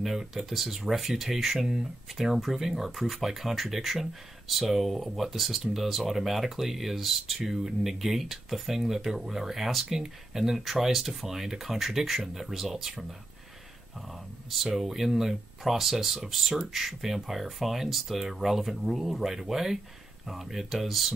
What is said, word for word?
Note that this is refutation theorem proving, or proof by contradiction. So what the system does automatically is to negate the thing that they're, they're asking, and then it tries to find a contradiction that results from that. Um, so in the process of search, Vampire finds the relevant rule right away. Um, it does some